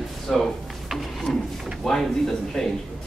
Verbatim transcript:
So Y and Z doesn't change.